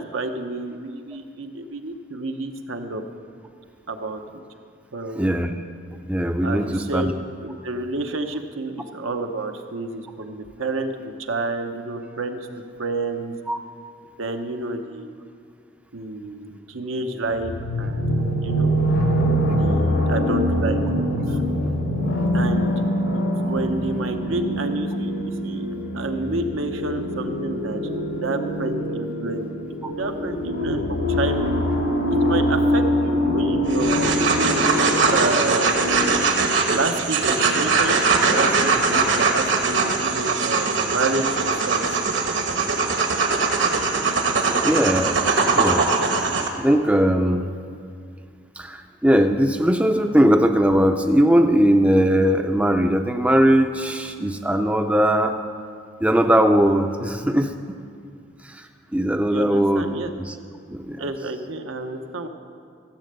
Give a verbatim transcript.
why we, we, we, we, we need to really stand up about it. Well, Yeah, yeah, we as need you to said, stand. the relationship thing is all about phases from the parent to the child, you know, friends to friends, then, you know, the, the teenage life, and, you know, the adult life. And when they migrate, and you see, you see, and you made mention something that that friend influence, if that friend influence from childhood, it might affect you within your uh, last week of relationship, or first week or first few weeks in your marriage itself. Yeah, yeah. I think um, yeah, this relationship thing we're talking about, even in uh, marriage, I think marriage is another is another world. Is You another understand? Yes, world. yes, I, Yes. I understand.